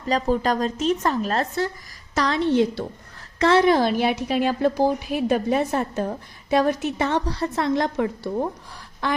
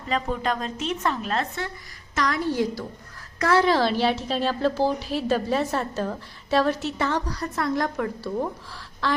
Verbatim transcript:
आपल्या पोटावरती चांगलाच ताण येतो, कारण या ठिकाणी आपलं पोट हे दबलं जातं, त्यावरती दाब हा चांगला पडतो